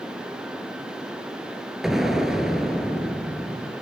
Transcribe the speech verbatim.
(no speech)